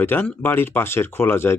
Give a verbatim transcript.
দেন বাড়ির পাশের খোলা জায়গা